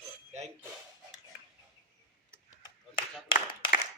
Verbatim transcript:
Thank you.